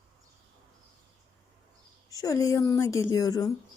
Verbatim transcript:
Şöyle yanına geliyorum.